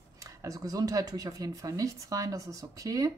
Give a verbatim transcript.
Also Gesundheit tue ich auf jeden Fall nichts rein, das ist okay.